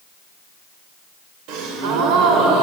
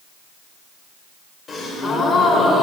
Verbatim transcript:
(no speech)